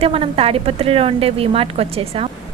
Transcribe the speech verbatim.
మనం తాడిపత్రిలో ఉండే వి మార్ట్కి వచ్చేసాం.